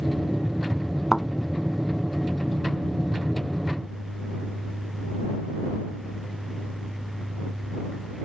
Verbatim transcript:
(no speech)